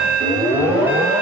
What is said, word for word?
(no speech)